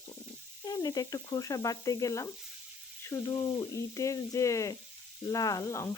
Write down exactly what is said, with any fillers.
এমনিতে একটু খোসা বাটতে গেলাম, শুধু ইটের যে লাল অংশ